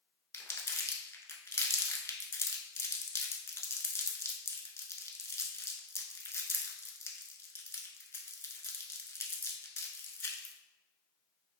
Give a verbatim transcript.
(no speech)